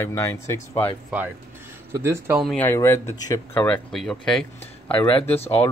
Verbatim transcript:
nine six five five. So this tell me I read the chip correctly. Okay, I read this all